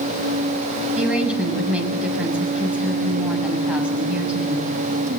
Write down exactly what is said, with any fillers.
The arrangement would make the difference considerably more than a thousand here today.